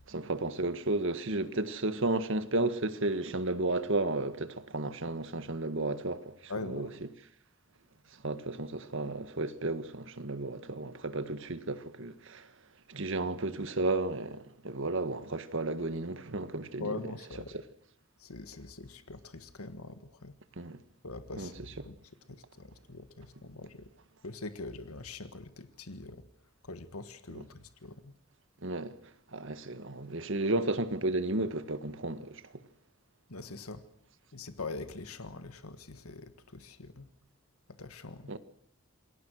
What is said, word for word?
Ça me fera penser à autre chose. Et aussi, j'ai peut-être ce soit un chien Asperger ou soit c'est les chiens de laboratoire. euh, peut-être reprendre un chien, un ancien chien de laboratoire pour qu'il soit Ouais, gros non. aussi. Ce sera, de toute façon, ça sera euh, soit Asperger ou soit un chien de laboratoire. Bon, après, pas tout de suite, là, faut que je digère un peu tout ça. Et, et voilà, bon, après, je suis pas à l'agonie non plus, hein, comme je t'ai dit, Ouais, mais non, c'est ça, sûr que ça. c'est c'est- c'est super triste quand même, hein, après. Mhm. Ça va Mhm, passer, c'est sûr. c'est triste, ça reste toujours triste. Non, moi, je, je sais que j'avais un chien quand j'étais petit. euh, quand j'y pense, je suis toujours triste, tu vois. Ouais. Ah, ouais, c'est, les les gens, de toute façon, qui n'ont pas eu d'animaux, ils peuvent pas comprendre, je trouve. Ah, c'est ça. Et c'est pareil avec les chats, hein. Les chats aussi, c'est tout aussi euh, attachant.